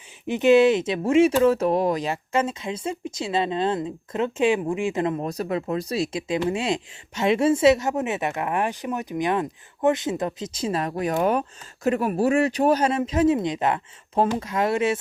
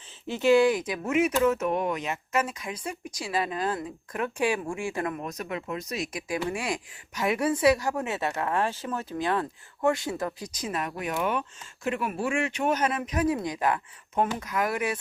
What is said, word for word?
이게 이제 물이 들어도 약간 갈색빛이 나는 그렇게 물이 드는 모습을 볼 수 있기 때문에 밝은색 화분에다가 심어주면 훨씬 더 빛이 나고요. 그리고 물을 좋아하는 편입니다. 봄, 가을에